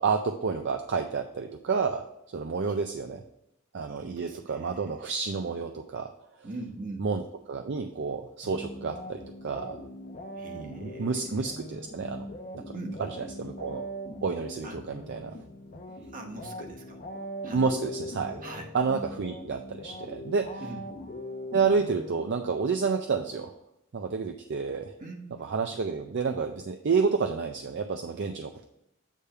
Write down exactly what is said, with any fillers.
アートっぽいのが書いてあったりとか、その模様ですよね。あの家とか窓の縁の模様とか、うんうん、門とかにこう装飾があったりとか、ムスムスクっていうんですかね、あのなんかあるじゃないですか、向こうのお祈りする教会みたいな。あ、モスクですか。モスクですね、はい。あのなんか雰囲気があったりして、で、うん、で歩いてるとなんかおじさんが来たんですよ。なんか出てきて、なんか話しかけて、でなんか別に英語とかじゃないんですよね。やっぱその現地の